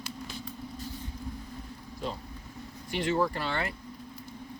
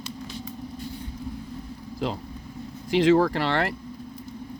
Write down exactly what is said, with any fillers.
So, seems to be working all right.